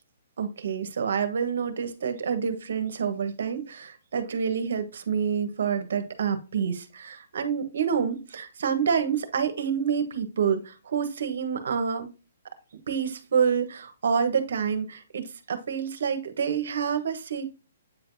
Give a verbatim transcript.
Okay, so I will notice that a difference over time. That really helps me for that uh, peace. And you know, sometimes I envy people who seem uh, peaceful all the time. It's uh, feels like they have a secret